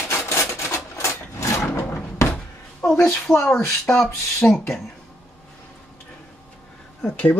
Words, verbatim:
Oh, this flour stopped sinking. Okay, well,